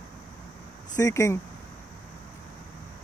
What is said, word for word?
seeking